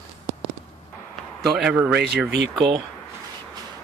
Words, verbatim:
Don't ever raise your vehicle